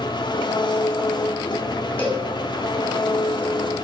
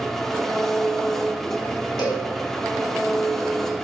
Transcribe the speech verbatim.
(no speech)